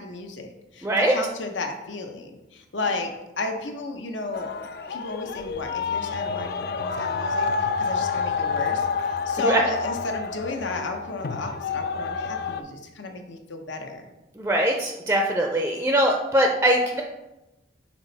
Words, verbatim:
music to Right? capture that feeling. Like, I people, you know, people always say, "Why if you're sad, why are you putting sad music? 'Cause that's just gonna make it worse." So, Right. instead of doing that, I'll put on the opposite, I'll put on happy music to kinda make me feel better. Right, definitely. You know, but I